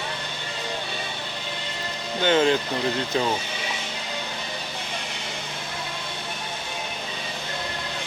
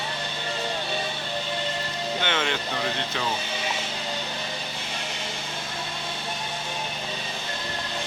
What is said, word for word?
Невероятно родитель.